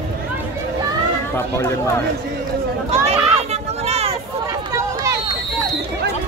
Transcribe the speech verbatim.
Papaulan banget.